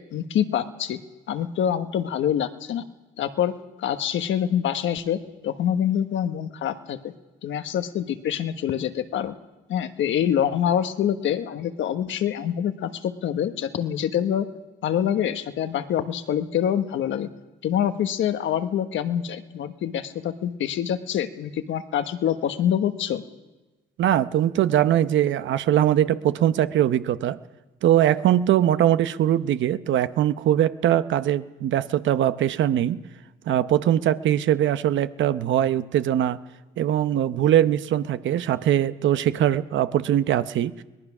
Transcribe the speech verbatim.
আমি কি পাচ্ছি, আমি তো আমার তো ভালোই লাগছে না। তারপর কাজ শেষে যখন বাসায় আসবে তখনও কিন্তু তোমার মন খারাপ থাকবে, তুমি আস্তে আস্তে ডিপ্রেশনে চলে যেতে পারো। হ্যাঁ, তো এই লং আওয়ার্স গুলোতে আমাদেরকে অবশ্যই এমন ভাবে কাজ করতে হবে যাতে নিজেদেরও ভালো লাগে, সাথে বাকি অফিস কলিগদেরও ভালো লাগে। তোমার অফিসের আওয়ার গুলো কেমন যায়? তোমার কি ব্যস্ততা খুব বেশি যাচ্ছে? তুমি কি তোমার কাজগুলো পছন্দ করছো? না, তুমি তো জানোই যে আসলে আমাদের এটা প্রথম চাকরির অভিজ্ঞতা। তো এখন তো মোটামুটি শুরুর দিকে, তো এখন খুব একটা কাজের ব্যস্ততা বা প্রেশার নেই। আহ, প্রথম চাকরি হিসেবে আসলে একটা ভয়, উত্তেজনা এবং ভুলের মিশ্রণ থাকে সাথে, তো শেখার অপরচুনিটি আছেই।